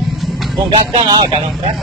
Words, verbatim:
Kung gagang ah, gagang